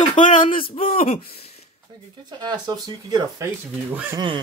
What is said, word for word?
Put on the spoon. Nigga, get your ass up so you can get a face view.